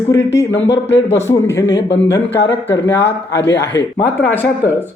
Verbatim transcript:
Security number plate बसवून घेणे बंधनकारक करण्यात आले आहे. मात्र अशातच